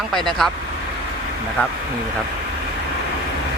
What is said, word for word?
ไปนะครับนะครับนี่นะครับ